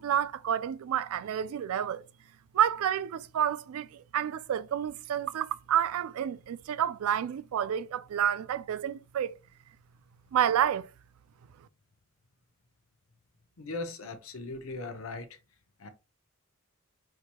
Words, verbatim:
plan according to my energy levels, my current responsibility, and the circumstances I am in instead of blindly following a plan that doesn't fit my life. Yes, absolutely, you are right.